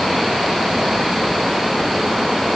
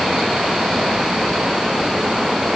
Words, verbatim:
(no speech)